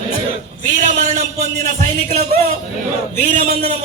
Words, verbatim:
వీరమరణం పొందిన సైనికులకు వీరవందనం